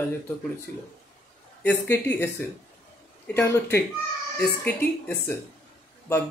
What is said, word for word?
রাজত্ব করেছিল। SKT SL, এটা হলো ট্রিক। এসকেটি এসএল বা